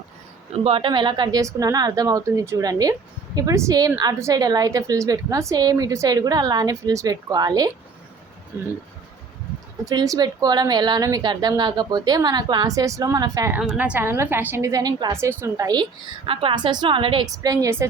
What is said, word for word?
Bottom ఎలా cut చేసుకున్నానో అర్థమవుతుంది చూడండి. ఇప్పుడు సేమ్ అటు సైడ్ ఎలా అయితే ఫ్రిల్స్ పెట్టుకున్నామో సేమ్ ఇటు సైడ్ కూడా అలానే ఫ్రిల్స్ పెట్టుకోవాలి. ఫ్రిల్స్ పెట్టుకోవడం ఎలానో మీకు అర్థం కాకపోతే మన క్లాసెస్లో మన ఫ్యా నా ఛానల్లో ఫ్యాషన్ డిజైనింగ్ క్లాసెస్ ఉంటాయి. ఆ క్లాసెస్లో ఆల్రెడీ ఎక్స్ప్లెయిన్ చేస్తే